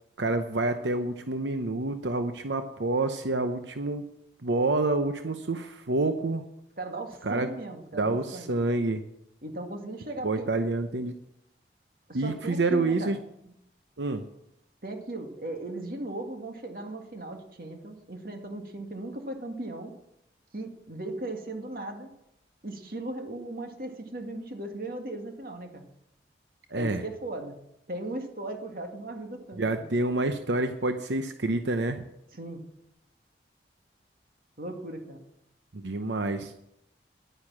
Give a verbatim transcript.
O cara vai até o último minuto, a última posse, a última bola, o último sufoco. Os caras dão o Os sangue caras mesmo, os caras dão dão o o sangue. sangue. Então conseguindo chegar, O porque italiano tem. de- só E que tem aquilo, fizeram né, isso. cara? Hum, Tem aquilo. É, eles de novo vão chegar numa final de Champions, enfrentando um time que nunca foi campeão, que veio crescendo do nada, estilo o Manchester City dois mil e vinte e dois, que ganhou deles na final, né, cara? É isso que é é. foda. Tem um histórico já que não ajuda tanto, Já né? tem uma história que pode ser escrita, né? Sim, loucura, cara. Demais.